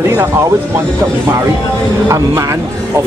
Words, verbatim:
Selena always wanted to marry a man of